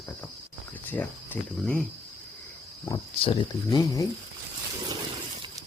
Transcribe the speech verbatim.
पटक्क चाहिँ अब तेल हुने मजाले धुने है।